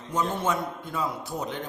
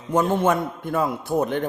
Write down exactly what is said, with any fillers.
มวนบ่มวนพี่น้องโทษเลยเด้อ